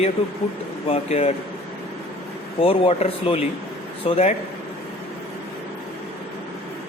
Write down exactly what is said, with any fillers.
We have to put uh, pour water slowly so that